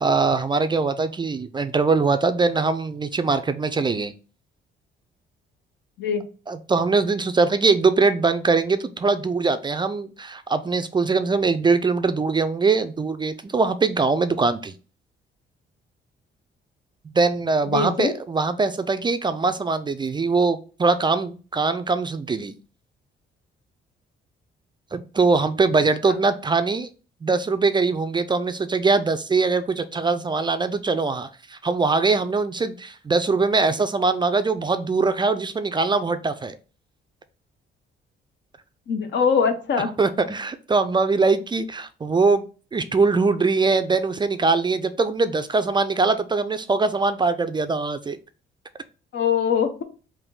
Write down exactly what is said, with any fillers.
आ, हमारा क्या हुआ था कि इंटरवल हुआ था, देन हम नीचे मार्केट में चले गए। जी। तो हमने उस दिन सोचा था कि एक दो पीरियड बंक करेंगे तो थोड़ा दूर जाते हैं हम। अपने स्कूल से कम से कम एक डेढ़ किलोमीटर दूर गए होंगे, दूर गए थे तो वहां पे एक गाँव में दुकान थी। देन जी। वहां पे जी। वहां पे ऐसा था कि एक अम्मा सामान देती थी, वो थोड़ा काम कान कम सुनती थी। तो हम पे बजट तो उतना था नहीं, दस रुपए करीब होंगे, तो हमने सोचा कि यार दस से ही अगर कुछ अच्छा खासा सामान लाना है तो चलो वहाँ। हम वहां गए, हमने उनसे दस रुपए में ऐसा सामान मांगा जो बहुत दूर रखा है और जिसको निकालना बहुत टफ है। ओ अच्छा। तो अम्मा भी लाइक कि वो स्टूल ढूंढ रही है, देन उसे निकाल रही है। जब तक उनने दस का सामान निकाला तब तक हमने सौ का सामान पार कर दिया था वहां से। ओ